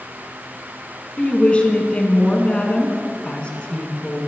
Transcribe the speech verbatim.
"Do you wish anything more, madam?" asked he coldly.